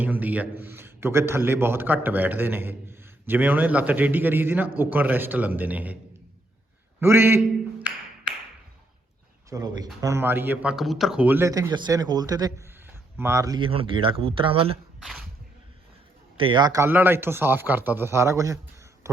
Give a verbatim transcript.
ਹੁੰਦੀ ਹੈ ਕਿਉਂਕਿ ਥੱਲੇ ਬਹੁਤ ਘੱਟ ਬੈਠਦੇ ਨੇ ਇਹ। ਜਿਵੇਂ ਉਹਨੇ ਲੱਤ ਟੇਢੀ ਕਰੀ ਸੀ ਨਾ ਉੱਕਣ ਰੈਸਟ ਲੈਂਦੇ ਨੇ ਇਹ। ਨੂਰੀ ਚਲੋ ਬਈ ਹੁਣ ਮਾਰੀਏ ਆਪਾਂ ਕਬੂਤਰ ਖੋਲ ਲਏ ਤੇ ਜੱਸੇ ਨੇ ਖੋਲਤੇ ਤੇ ਮਾਰ ਲਈਏ ਹੁਣ ਗੇੜਾ ਕਬੂਤਰਾਂ ਵੱਲ। ਤੇ ਆਹ ਕੱਲ੍ਹ ਵਾਲਾ ਇੱਥੋਂ ਸਾਫ਼ ਕਰਤਾ ਤਾ ਸਾਰਾ ਕੁਛ।